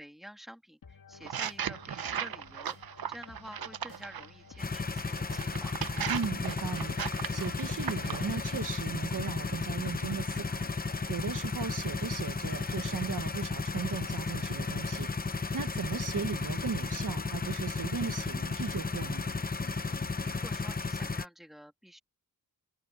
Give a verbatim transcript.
每一样商品写下一个必须的理由，这样的话会更加容易建立一个计划。嗯，有道理。写必须理由呢，确实能够让我更加认真的思考。有的时候写着写着就删掉了不少冲动加进去的东西。那怎么写理由更有效，而不是随便的写一句就过呢？如果说你想让这个必须